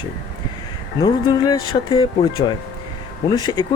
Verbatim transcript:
নজরুলের সাথে পরিচয় উনিশশো একুশ